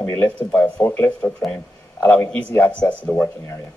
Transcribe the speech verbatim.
can be lifted by a forklift or crane, allowing easy access to the working area.